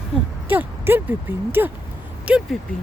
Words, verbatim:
Heh, gel, gel bebeğim gel. Gel bebeğim.